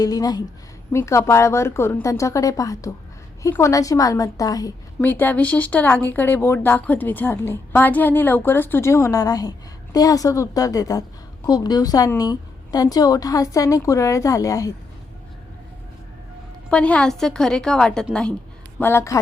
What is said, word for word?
गेली नाही. मी कपाळावर करून त्यांच्याकडे पाहतो. ही कोणाची मालमत्ता आहे? मी त्या विशिष्ट रांगेकडे बोट दाखवत विचारले. माझे आणि लवकरच तुझे होणार आहे, ते हसत उत्तर देतात. खूप दिवसांनी त्यांचे ओठ हास्याने कुरळे झाले आहेत, पण हे हास्य खरे का वाटत नाही. मला